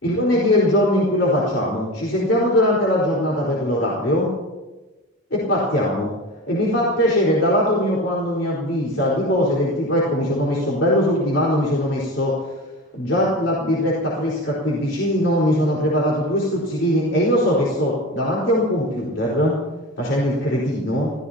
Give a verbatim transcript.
Il lunedì è il giorno in cui lo facciamo. Ci sentiamo durante la giornata per l'orario e partiamo. E mi fa piacere da lato mio quando mi avvisa di cose del tipo, ecco, mi sono messo bello sul divano, mi sono messo già la birretta fresca qui vicino, mi sono preparato due stuzzichini e io so che sto davanti a un computer facendo il cretino